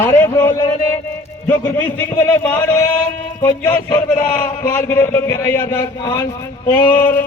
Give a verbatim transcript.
ਸਾਰੇ ਬੋਲਣ ਨੇ ਜੋ ਗੁਰਮੀਤ ਸਿੰਘ ਵੱਲੋਂ ਮਾਣ ਹੋਇਆ ਪਚਵੰਜਾ ਸੌ ਰੁਪਏ ਦਾ ਸਵਾਲ ਵੀਰੇ ਵੱਲੋਂ ਗਿਆਰਾਂ ਹਜ਼ਾਰ ਦਾ ਮਾਣ ਔਰ